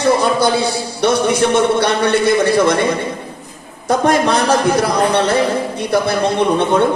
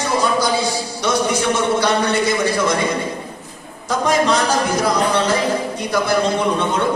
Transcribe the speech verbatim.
अडतालीस दस डिसेम्बरको कानुनले के भनेछ भने तपाई मानव भित्र आउनलाई कि तपाई मंगल हुन पर्यो।